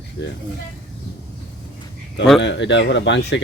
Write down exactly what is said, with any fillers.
এটা ভাঙছে